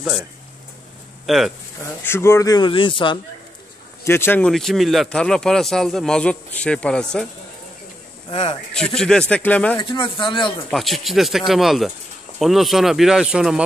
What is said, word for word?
Dayı. Evet. Aha. Şu gördüğümüz insan geçen gün iki milyar tarla parası aldı. Mazot şey parası. He. Çiftçi Ekin, destekleme. Ekilmedi tarlayı aldı. Bak çiftçi destekleme He. aldı. Ondan sonra bir ay sonra